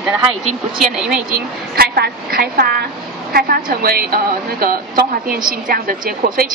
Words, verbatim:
但它已经不见了，因为已经开发开发开发成为呃那个中华电信这样的结果，所以。